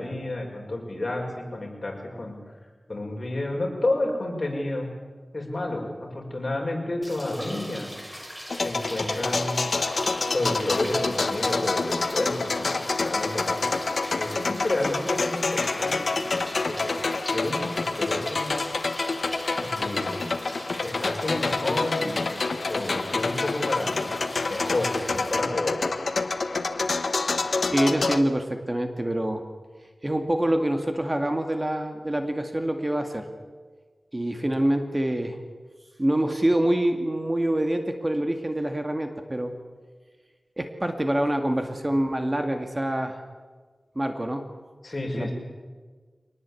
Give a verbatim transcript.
vida, de pronto olvidarse y conectarse con, con un video. No todo el contenido es malo. Afortunadamente todavía se encuentran productores de contenido Sí, lo entiendo perfectamente, pero es un poco lo que nosotros hagamos de la, de la aplicación lo que va a hacer. Y finalmente no hemos sido muy, muy obedientes con el origen de las herramientas, pero es parte para una conversación más larga quizás, Marco, ¿no? Sí, sí.